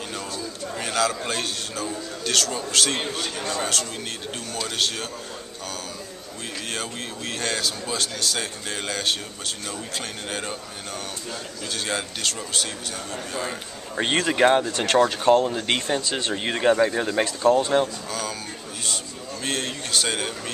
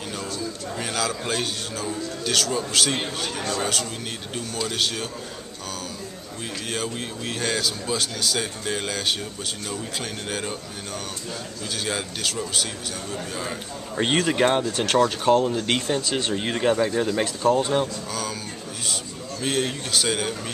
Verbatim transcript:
You know, being out of places, you know, disrupt receivers. You know, that's what we need to do more this year. Um, we, yeah, we, we had some busting in secondary last year, but, you know, we cleaning that up, and um, we just got to disrupt receivers, and we'll be all right. Are you the guy that's in charge of calling the defenses? Or are you the guy back there that makes the calls now? Um, me, you can say that. Me